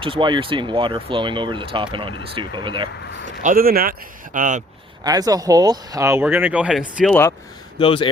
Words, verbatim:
which is why you're seeing water flowing over to the top and onto the stoop over there. Other than that, um, as a whole, uh, we're gonna go ahead and seal up those areas.